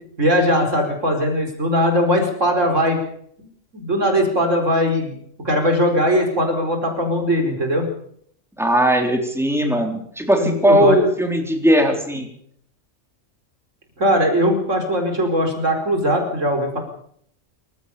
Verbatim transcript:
viajar, sabe? Fazendo isso. Do nada, uma espada vai. Do nada a espada vai. O cara vai jogar e a espada vai voltar pra mão dele, entendeu? Ai, sim, mano. Tipo assim, Eu qual o gosto. filme de guerra, assim? Cara, eu particularmente eu gosto da Cruzada, já ouvi falar.